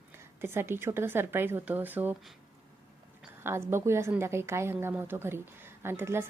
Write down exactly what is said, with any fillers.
त्यासाठी छोटंसं सरप्राईज होतं. सो आज बघूया संध्याकाळी काय हंगामा होतो घरी. आणि त्यातला